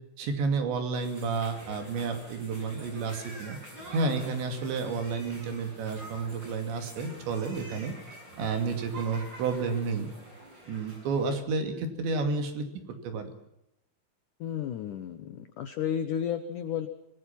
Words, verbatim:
সেখানে অনলাইন বা আ ম্যাপ এগুলো মানে এগুলো আছে কিনা? হ্যাঁ, এখানে আসলে অনলাইন ইন্টারনেট আ সংযোগ লাইন আছে, চলে এখানে। আ নেটের কোনো প্রবলেম নেই। উম তো আসলে এক্ষেত্রে আমি আসলে কি করতে পারি? হুম, আসলে যদি আপনি বল